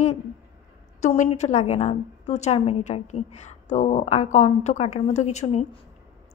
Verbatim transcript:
দু মিনিটও লাগে না, দু চার মিনিট আর কি। তো আর কর্ন তো কাটার মতো কিছু নেই,